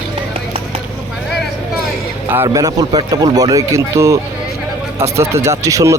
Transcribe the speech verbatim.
আর বেনাপোল পেট্টাপোল বর্ডারে কিন্তু আস্তে আস্তে যাত্রী শূন্য